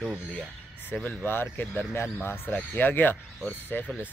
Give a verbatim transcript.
डूब लिया। सिविल वार के दरमियान मुहासरा किया गया और सैफ